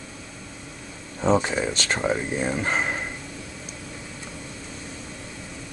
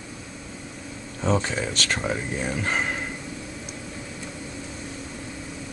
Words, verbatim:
Okay, let's try it again.